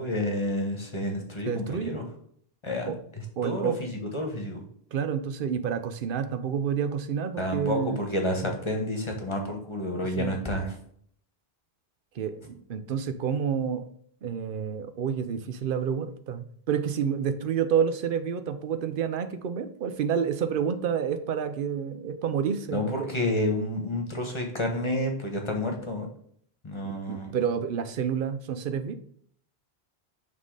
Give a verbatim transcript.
Eh, se destruye Se el destruye. compañero. Eh, O, es o, todo lo o- físico, todo lo físico. claro, entonces, y para cocinar tampoco podría cocinar Tampoco porque, porque la sartén dice a tomar por culo, pero ya no sí, está. que entonces, ¿cómo? Eh, uy, es difícil la pregunta. Pero es que si destruyo todos los seres vivos, tampoco tendría nada que comer, pues. Al final, esa pregunta es para que, es para morirse. No porque un, un trozo de carne pues ya está muerto. No. Pero las células son seres vivos.